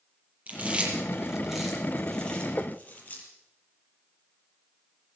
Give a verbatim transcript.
(no speech)